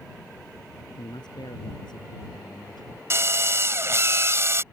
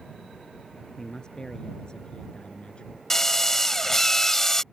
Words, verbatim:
You must bear against it.